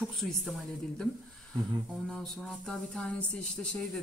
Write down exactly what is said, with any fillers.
çok suistimal edildim. Hı hı. Ondan sonra hatta bir tanesi işte şey dedi.